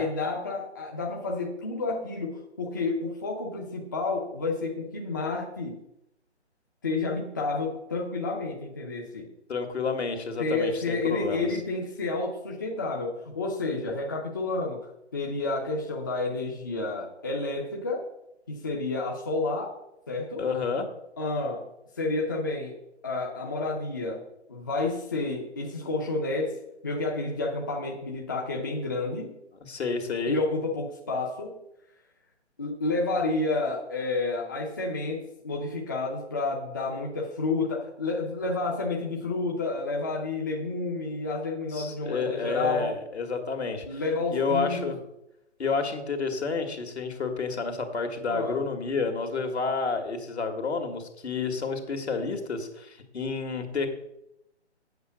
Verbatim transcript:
Dá para dá para fazer tudo aquilo, porque o foco principal vai ser com que Marte esteja habitável tranquilamente, entendeu? Tranquilamente, exatamente, sem ele, problemas. Ele tem que ser autossustentável. Ou seja, recapitulando, teria a questão da energia elétrica, que seria a solar, certo? Uhum. Ah, seria também a, a moradia, vai ser esses colchonetes, meio que aquele de acampamento militar que é bem grande. Sei, sei. E ocupa pouco espaço. Levaria é, as sementes modificadas para dar muita fruta, levar a semente de fruta, levar de legume, as leguminosas de uma maneira é, geral. É, exatamente. Levar os e eu acho, eu acho interessante, se a gente for pensar nessa parte da agronomia, nós levar esses agrônomos que são especialistas em ter